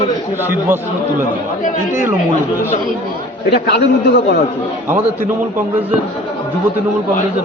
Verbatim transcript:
শীতবস্ত্র তুলে দেওয়া, এটাই হলো মূল উদ্দেশ্য। এটা কাদের উদ্যোগে করা হচ্ছে? আমাদের তৃণমূল কংগ্রেসের, যুব তৃণমূল কংগ্রেসের